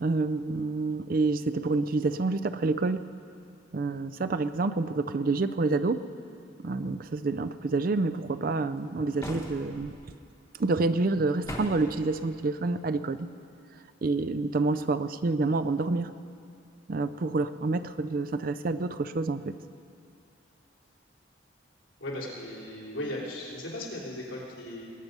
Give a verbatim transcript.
Hem et c'était pour une utilisation juste après l'école. Heu, ça, par exemple, on pourrait privilégier pour les ados. Heu, donc ça, c'est des un peu plus âgés, mais pourquoi pas, heu, envisager de de réduire, de restreindre l'utilisation du téléphone à l'école et notamment le soir aussi, évidemment, avant de dormir, heu, pour leur permettre de s'intéresser à d'autres choses, en fait. Ouais, parce qu'il oui, il y a je ne sais pas s'il y a des écoles qui